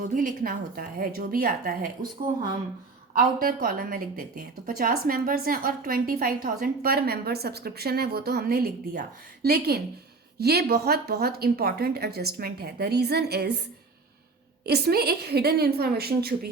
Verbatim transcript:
जो भी लिखना होता है, जो भी आता है, उसको हम आउटर कॉलम में लिख देते हैं। तो पचास मेंबर्स हैं और ट्वेंटी फाइव थाउजेंड पर मेंबर सब्सक्रिप्शन है, वो तो हमने लिख दिया। लेकिन ये बहुत बहुत इंपॉर्टेंट एडजस्टमेंट है। द रीज़न इज़ इसमें एक हिडन इन्फॉर्मेशन छुपी